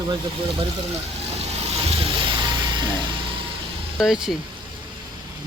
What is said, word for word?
রয়েছে